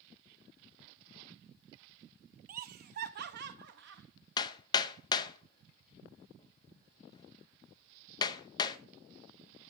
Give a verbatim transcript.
(no speech)